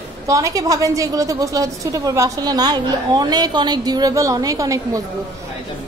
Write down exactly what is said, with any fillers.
তো অনেকে ভাবেন যে এগুলোতে বসলে হয়তো ছুটে পড়বে, আসলে না, এগুলো অনেক অনেক ডিউরেবল, অনেক অনেক মজবুত।